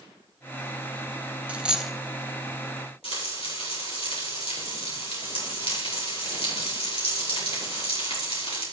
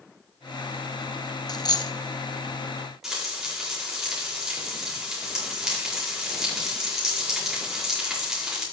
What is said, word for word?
(no speech)